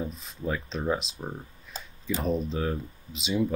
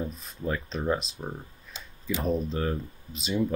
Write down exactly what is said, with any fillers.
of like the rest, where you can hold the zoom button